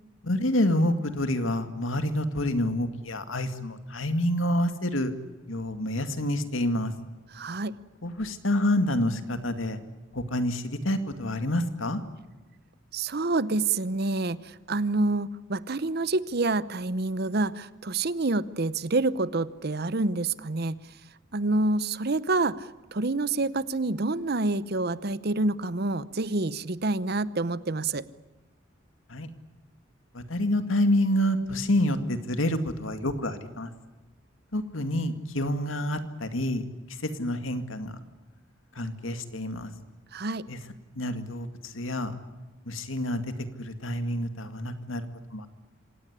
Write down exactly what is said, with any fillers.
群れで動く鳥は周りの鳥の動きや合図もタイミングを合わせるよう目安にしています。はい。こうした判断の仕方で他に知りたいことはありますか？そうですね。あの、渡りの時期やタイミングが年によってずれることってあるんですかね。あの、それが鳥の生活にどんな影響を与えているのかも、ぜひ知りたいなって思ってます。はい。渡りのタイミングが年によってずれることはよくあります。特に気温があったり、季節の変化が関係しています。はい。餌になる動物や虫が出てくるタイミングと合わなくなることもある。